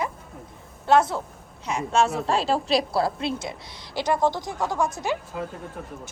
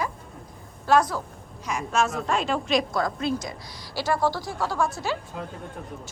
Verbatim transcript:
Palazzo, হ্যাঁ প্লাজোটা, এটাও crepe করা প্রিন্টের। এটা কত থেকে কত বাচ্চাদের?